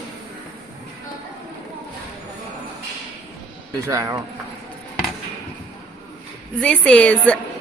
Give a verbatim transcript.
H L This is